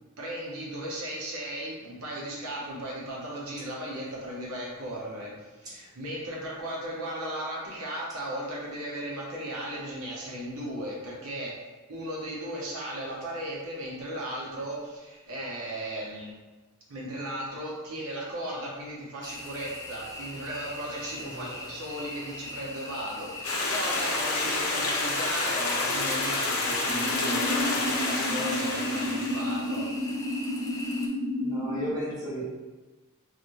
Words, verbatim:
prendi dove sei sei, un paio di scarpe, un paio di pantaloncini, la maglietta, prendi e vai a correre. Mentre per quanto riguarda l'arrampicata, oltre che devi avere il materiale, bisogna essere in due, perché uno dei due sale alla parete mentre l'altro eh, mentre l'altro tiene la corda, quindi ti fa sicurezza, quindi non è una cosa che si può fare soli, che dici prendo e vado.